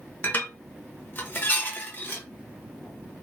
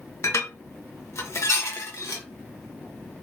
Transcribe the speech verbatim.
(no speech)